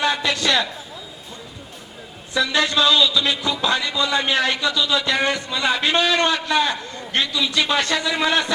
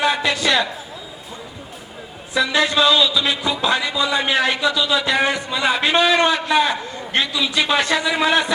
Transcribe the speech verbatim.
अध्यक्ष संदेश भाऊ, तुम्ही खूप भारी बोलला, मी ऐकत होतो त्यावेळेस मला अभिमान वाटला की तुमची भाषा जरी मला